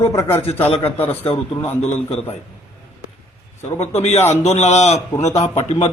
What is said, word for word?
सर्व प्रकारचे चालक आता रस्त्यावर उतरून आंदोलन करत आहेत. सर्वप्रथम या आंदोलनाला पूर्णतः पाठिंबा